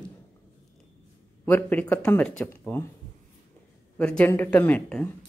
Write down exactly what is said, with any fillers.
ഒരു പിടി കൊത്തമ്പരി ചപ്പ്, ഒരു ജണ്ട് ടൊമാറ്റോ,